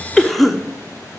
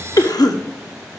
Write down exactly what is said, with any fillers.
(no speech)